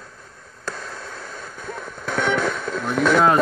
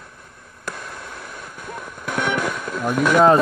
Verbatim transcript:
Lagi jauh.